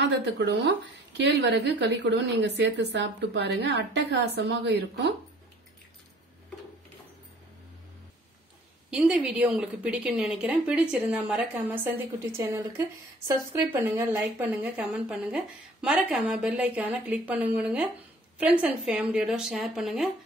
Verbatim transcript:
சாதத்து கூடவும் கேழ்வரகு களி கூடவும் நீங்க சேர்த்து சாப்பிட்டு பாருங்க, அட்டகாசமாக இருக்கும். இந்த வீடியோ உங்களுக்கு பிடிக்கும்னு நினைக்கிறேன். பிடிச்சிருந்தா மறக்காம சந்திக்குட்டி சேனலுக்கு சப்ஸ்கிரைப் பண்ணுங்க, லைக் பண்ணுங்க, கமெண்ட் பண்ணுங்க. மறக்காம பெல் ஐக்கான கிளிக் பண்ணுங்க. ஃப்ரெண்ட்ஸ் அண்ட் ஃபேமிலியோட ஷேர் பண்ணுங்க.